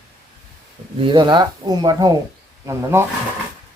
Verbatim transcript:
ดีแล้วละอุ้มบัดเฮานั่นล่ะเนาะ